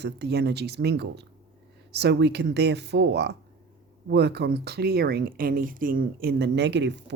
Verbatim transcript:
of the energies mingled. So we can therefore work on clearing anything in the negative